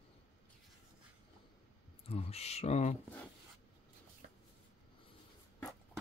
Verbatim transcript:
Așa.